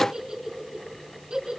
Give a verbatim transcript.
(no speech)